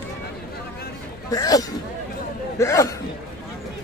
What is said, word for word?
Yeah.